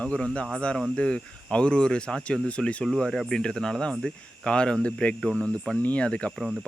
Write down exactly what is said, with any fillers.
அவர் வந்து ஆதாரம் வந்து அவர் ஒரு சாட்சி வந்து சொல்லி சொல்லுவார் அப்படின்றதுனால தான் வந்து காரை வந்து பிரேக் டவுன் வந்து பண்ணி அதுக்கப்புறம் வந்து